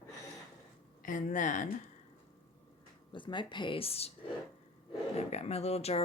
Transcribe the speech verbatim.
And then with my paste, I've got my little jar